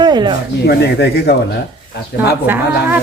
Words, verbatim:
เลยแล้ววันนี้ได้คือเก่าแล้วจะมาบ่นมาลัง